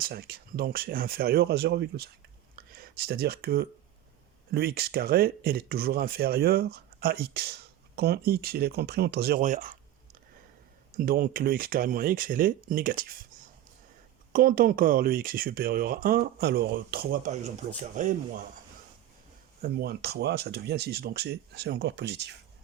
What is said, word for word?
cinq. Donc c'est inférieur à zéro virgule cinq. C'est-à-dire que le x carré, il est toujours inférieur à x. Quand x il est compris entre zéro et un. Donc le x carré moins x, il est négatif. Quand encore le x est supérieur à un, alors trois par exemple au carré, moins, moins trois, ça devient six. Donc c'est encore positif.